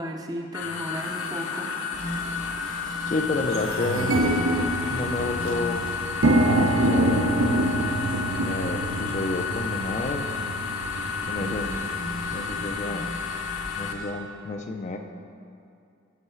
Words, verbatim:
A ver si te mejoras un poco. Sí, pero mira que no me gustó. Me sucedió con mi madre. No sé, no sé qué sea. No sé, no sé,